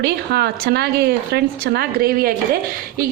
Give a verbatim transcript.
ನೋಡಿ. ಹಾಂ, ಚೆನ್ನಾಗಿ ಫ್ರೆಂಡ್ಸ್, ಚೆನ್ನಾಗಿ ಗ್ರೇವಿ ಆಗಿದೆ. ಈಗ